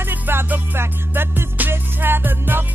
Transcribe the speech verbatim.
By the fact that this bitch had enough